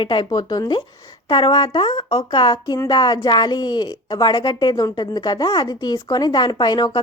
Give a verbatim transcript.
అయిపోతుంది. తర్వాత ఒక కింద జాలి వడగట్టేది ఉంటుంది కదా, అది తీసుకొని దానిపైన ఒక